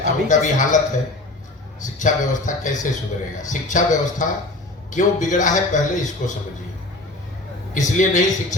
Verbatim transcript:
अभी का भी हालत है, शिक्षा व्यवस्था कैसे सुधरेगा? शिक्षा व्यवस्था क्यों बिगड़ा है पहले इसको समझिए। इसलिए नहीं शिक्षा